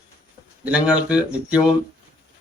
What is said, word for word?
ജനങ്ങൾക്ക് നിത്യവും